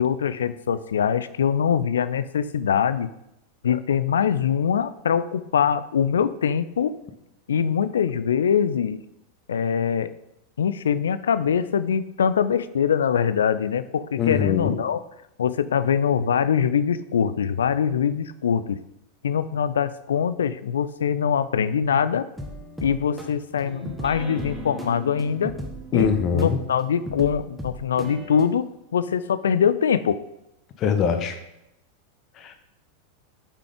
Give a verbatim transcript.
outras redes sociais que eu não vi a necessidade de ter mais uma para ocupar o meu tempo e muitas vezes é, encher minha cabeça de tanta besteira, na verdade, né? Porque uhum. querendo ou não, você está vendo vários vídeos curtos, vários vídeos curtos, e no final das contas você não aprende nada e você sai mais desinformado ainda. Uhum. No final de, no final de tudo, você só perdeu tempo. Verdade.